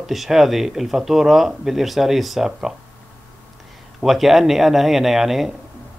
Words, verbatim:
هذه الفاتورة بالإرسالية السابقة، وكأني أنا هنا يعني